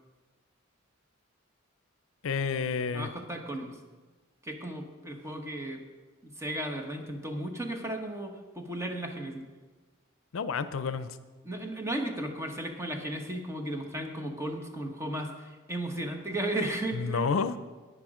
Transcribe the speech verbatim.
Abajo Eh, está Chronicles, que es como el juego que Sega de verdad intentó mucho que fuera como popular en la Genesis. no aguanto con... ¿No, no has visto los comerciales como en la Genesis, como que te mostraban como Columns como el juego más emocionante que había visto? No.